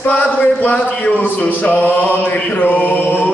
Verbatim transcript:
Spadły płatki usłyszony król.